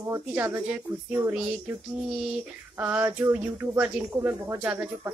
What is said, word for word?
बहुत ही ज़्यादा जो है खुशी हो रही है, क्योंकि जो यूट्यूबर जिनको मैं बहुत ज़्यादा जो